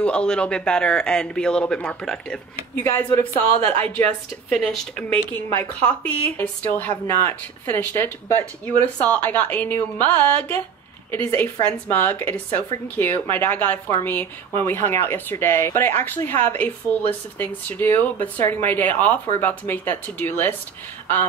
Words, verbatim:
a little bit better and be a little bit more productive. You guys would have saw that I just finished making my coffee. I still have not finished it, but you would have saw I got a new mug. It is a friend's mug. It is so freaking cute. My dad got it for me when we hung out yesterday. But I actually have a full list of things to do, but starting my day off, we're about to make that to-do list. Um,